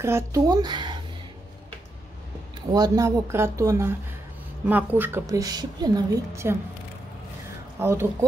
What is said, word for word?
Кротон. У одного кротона макушка прищиплена, видите? А у другого